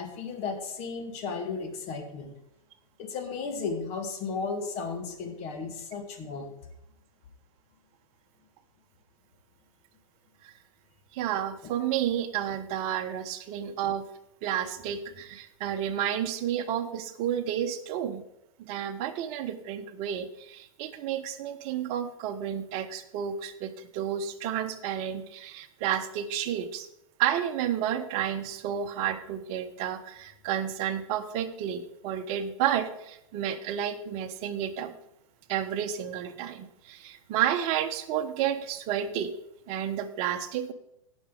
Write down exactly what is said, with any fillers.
I feel that same childhood excitement. It's amazing how small sounds can carry such warmth. Yeah, for me, uh, the rustling of plastic uh, reminds me of school days too, the, but in a different way. It makes me think of covering textbooks with those transparent plastic sheets. I remember trying so hard to get the concern perfectly folded, but me- like messing it up every single time. My hands would get sweaty and the plastic